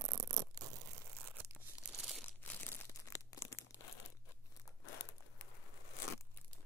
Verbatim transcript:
(no speech)